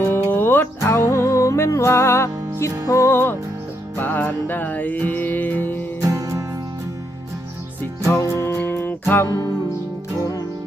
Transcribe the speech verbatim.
โอดเอาแม่นว่าคิดโหดปานใดสิท่องคำ